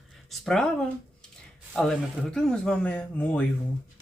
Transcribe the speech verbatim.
справа. Але ми приготуємо з вами мойву.